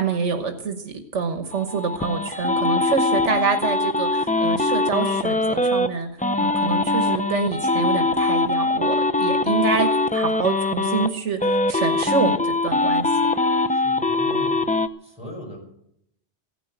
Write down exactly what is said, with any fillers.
他们也有了自己更丰富的朋友圈，可能确实大家在这个呃社交选择上面，嗯，可能确实跟以前有点不太一样。我也应该好好重新去审视我们这段关系。